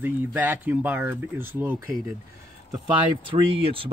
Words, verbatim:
the vacuum barb is located. The five three, it's